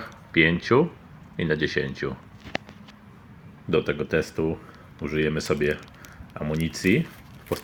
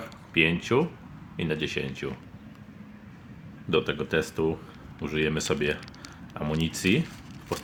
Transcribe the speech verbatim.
pięciu i na dziesięciu. Do tego testu użyjemy sobie amunicji.